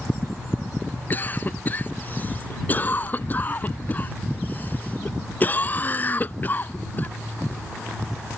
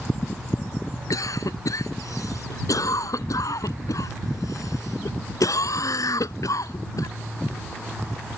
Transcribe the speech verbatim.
(no speech)